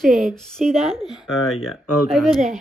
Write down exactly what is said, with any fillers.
See that? Uh, yeah. Oh, over there.